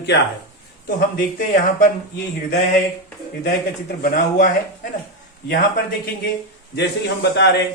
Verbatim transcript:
क्या है। तो हम देखते हैं यहाँ पर ये हृदय है, हृदय का चित्र बना हुआ है है ना। यहाँ पर देखेंगे जैसे ही हम बता रहे हैं